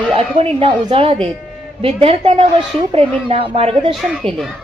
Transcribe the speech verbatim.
आठवणींना उजाळा देत विद्यार्थ्यांना व शिवप्रेमींना मार्गदर्शन केले.